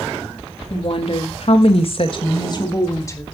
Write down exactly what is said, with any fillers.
wonder how many such miserable winters